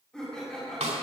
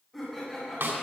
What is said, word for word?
(no speech)